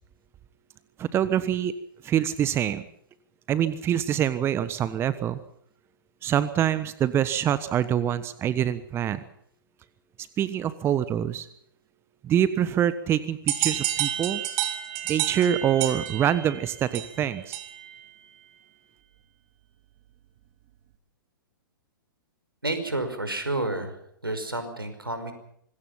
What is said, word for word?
Photography feels the same. I mean, feels the same way on some level. Sometimes the best shots are the ones I didn't plan. Speaking of photos, do you prefer taking pictures of people, nature, or random aesthetic things? Nature for sure. There's something calming